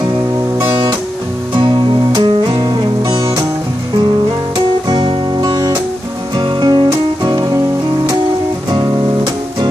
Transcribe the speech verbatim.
(no speech)